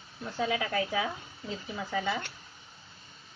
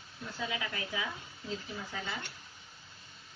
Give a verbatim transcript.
मसाला टाकायचा, मिरची मसाला,